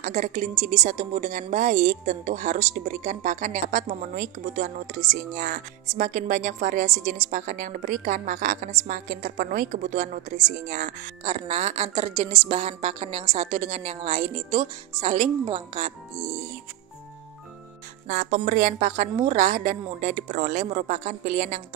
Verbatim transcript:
Agar kelinci bisa tumbuh dengan baik, tentu harus diberikan pakan yang dapat memenuhi kebutuhan nutrisinya. Semakin banyak variasi jenis pakan yang diberikan, maka akan semakin terpenuhi kebutuhan nutrisinya. Karena antar jenis bahan pakan yang satu dengan yang lain itu saling melengkapi. Nah, pemberian pakan murah dan mudah diperoleh merupakan pilihan yang